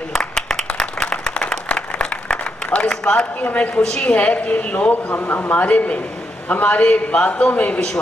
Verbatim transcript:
और इस बात की हमें खुशी है कि लोग हम हमारे में हमारे बातों में विश्वास